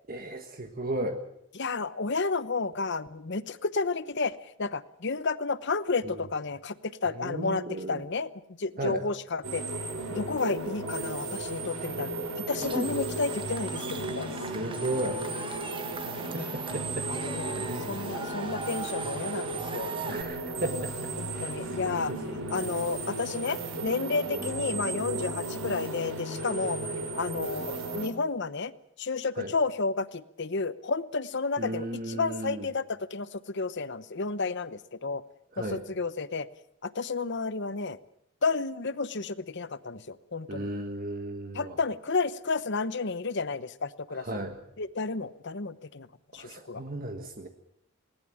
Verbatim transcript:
えー、すごい。いや、親の方がめちゃくちゃ乗り気で、なんか留学のパンフレットとかね、買ってきたり、あの、もらってきたりね、じ情報誌買って、どこがいいかな、私にとってみたら。私何も行きたいって言ってないですけど、みたいな。すごい。そんな、そんなテンションの親なんですよ。本当に。いや、あの、私ね、年齢的に、まあ、よんじゅうはちぐらいで、で、しかも、あの、日本がね、就職はい。超氷河期っていう、本当にそのうー中でも一番最低ん。だった時の卒業生なんですよ。よん大なんですけど、のはい。卒業生で、私の周りはね、誰も就職できなかったんですよ。本う当に。ーん。たったのに、クラス、クラス何十人いるじゃないですか、一クラスに。はい。で、誰も、誰もできなかった、あ、就職が。そうなんですね。